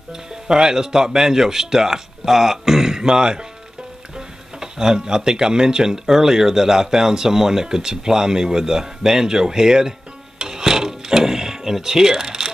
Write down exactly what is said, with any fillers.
Alright, let's talk banjo stuff. Uh, my, I, I think I mentioned earlier that I found someone that could supply me with a banjo head, and it's here.